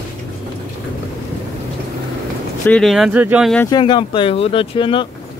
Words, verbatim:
C零南次江沿线港北湖的圈了。